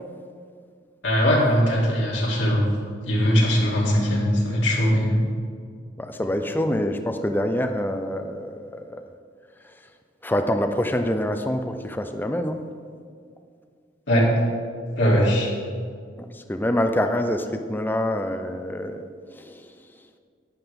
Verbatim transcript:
Euh, ouais, vingt-quatre, il va chercher le... Il veut chercher le vingt-cinquième, ça va être chaud, mais... Bah, ça va être chaud, mais je pense que derrière, il euh, faut attendre la prochaine génération pour qu'il fasse la même. Hein. Ouais, ouais, ouais. Parce que même Alcaraz, à ce rythme-là, euh,